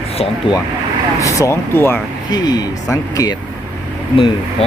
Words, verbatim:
สองตัวสองตัวที่สังเกตมือของ